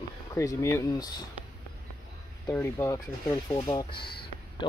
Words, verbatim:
Crazy Mutants, thirty bucks or thirty-four bucks.